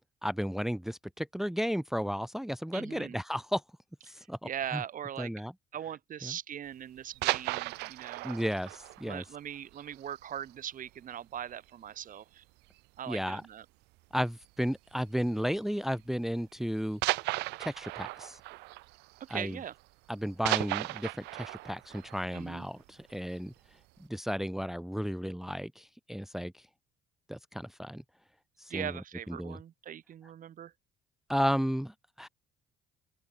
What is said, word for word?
I've been wanting this particular game for a while, so I guess I'm gonna get it Mhm. now. So, Yeah, or done like, that. "I want this Yeah. skin in this game," you know? Yes, "Let yes. let me let me work hard this week, and then I'll buy that for myself." I like Yeah. doing that. I've been I've been lately, I've been into texture packs. Okay, I've yeah. I've been buying different texture packs and trying 'em Mhm. out and deciding what I really, really like, and it's like, that's kinda fun Do you have seeing a what they can favorite do. one that you can remember? Um